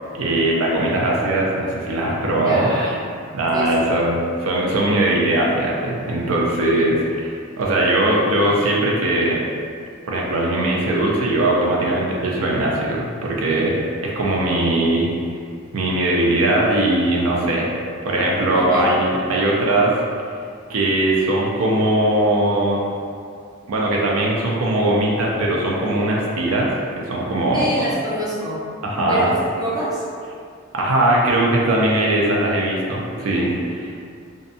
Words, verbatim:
Y la comida ácida, no sé si la has probado. Sí, Nada, sí. son, son, son mi debilidad, fíjate. Entonces, o sea, yo, yo siempre que, por ejemplo, alguien me dice dulce, yo automáticamente empiezo en ácido, porque es como mi, mi, mi debilidad y no sé. Por ejemplo, Ok. hay, hay otras que son como, bueno, que también son como gomitas, pero son como unas tiras, que son Sí, las como, conozco. ¿Doritos ajá, Pipocas? ajá, creo que también hay de esas, las he visto, sí.